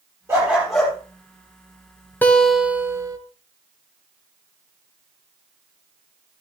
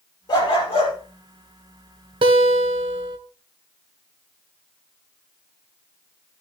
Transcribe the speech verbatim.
(no speech)